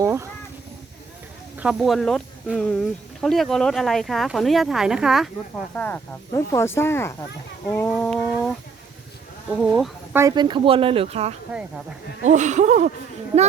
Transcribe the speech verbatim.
ขบวนรถอืมเขาเรียกว่ารถอะไรคะขออนุญาตถ่ายนะคะรถฟอร์ซ่าครับรถฟอร์ซ่าครับโอ้โอ้โหไปเป็นขบวนเลยหรือคะใช่ครับโอ้น่า